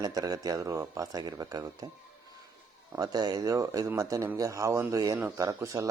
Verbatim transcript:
ಏಳನೇ ತರಗತಿ ಆದರೂ ಪಾಸಾಗಿರಬೇಕಾಗುತ್ತೆ. ಮತ್ತು ಇದು ಇದು ಮತ್ತು ನಿಮಗೆ ಆ ಒಂದು ಏನು ಕರಕುಶಲ